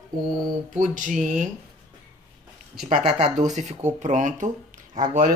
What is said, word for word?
O pudim de batata doce ficou pronto. Agora